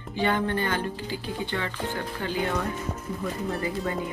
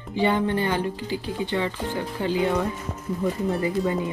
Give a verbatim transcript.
यहाँ मैंने आलू की टिक्की की चाट को सर्व कर लिया हुआ है, बहुत ही मज़े की बनी है।